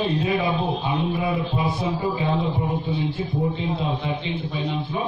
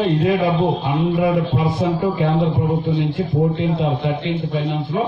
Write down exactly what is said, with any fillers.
ఇదే డబ్బు hundred percent కేంద్ర ప్రభుత్వం నుంచి ఫోర్టీన్త్ థర్టీన్త్ ఫైనాన్స్ లో